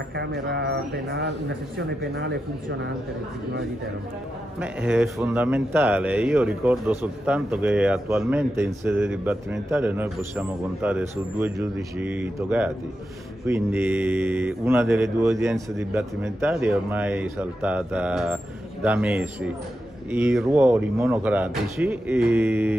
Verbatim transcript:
La Camera penale, una sezione penale funzionante del Tribunale di Teramo? Beh, è fondamentale. Io ricordo soltanto che attualmente in sede dibattimentale noi possiamo contare su due giudici togati, quindi una delle due udienze dibattimentali è ormai saltata da mesi. I ruoli monocratici e